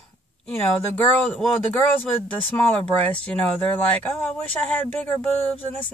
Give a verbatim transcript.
you know, the girls, well, the girls with the smaller breasts, you know, they're like, oh, I wish I had bigger boobs and this